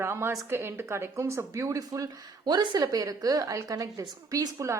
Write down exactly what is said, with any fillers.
ட்ராமாஸ்க்கு end கிடைக்கும். So beautiful. ஒரு சில பேருக்கு ஐ கனெக்ட் திஸ் பீஸ்ஃபுல்லான